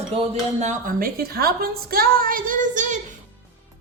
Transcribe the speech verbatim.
Go there now and make it happen, Sky. That is it.